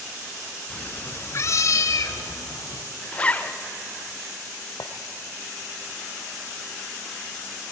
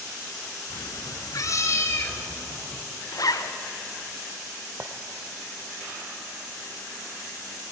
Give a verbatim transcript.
(no speech)